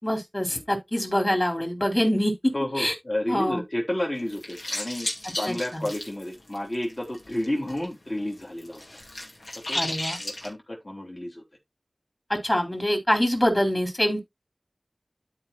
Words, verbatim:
मस्तच. नक्कीच बघायला आवडेल. बघेन मी. हो, हो. अ, रिलीज हो. थिएटरला रिलीज होते आणि अच्छा, चांगल्या अच्छा. क्वालिटीमध्ये. मागे एकदा तो थ्री डी म्हणून रिलीज झालेला होता. आता तो अरे वाह! अ, अनकट म्हणून रिलीज होतोय. अच्छा, म्हणजे काहीच बदल नाही. सेम